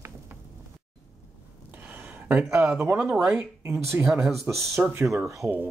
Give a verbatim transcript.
All right, uh, the one on the right, you can see how it has the circular hole.